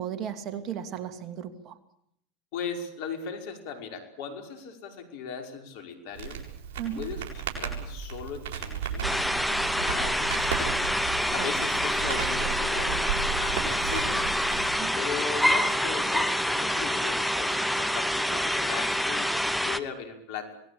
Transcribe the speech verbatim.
podría ser útil hacerlas en grupo? Pues la diferencia está, mira, cuando haces estas actividades en solitario, Ujú. puedes concentrarte solo en tus emociones y pensamientos. A veces cuesta unir actividades en equipo, pero ya después, si se sienten identificados, la participación más fluye y puede haber plática.